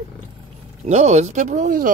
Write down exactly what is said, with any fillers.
No, it's pepperonis